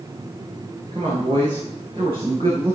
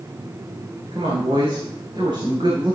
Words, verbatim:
Come on, boys. There were some good looking